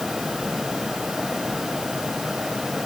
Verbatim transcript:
(no speech)